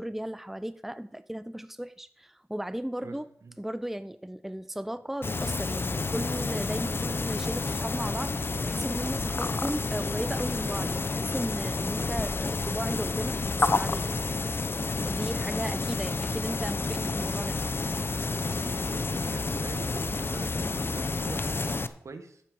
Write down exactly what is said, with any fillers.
بيها اللي حواليك، فلا انت اكيد هتبقى شخص وحش. وبعدين برضو برضو يعني الصداقه بتاثر، يعني كل دايما كل شله صحاب مع بعض تحس ان هم صحابهم قريبه قوي من بعض، تحس ان انت طباع ربنا بتاثر عليك، دي حاجه اكيده يعني اكيد انت موافق في الموضوع ده. كويس.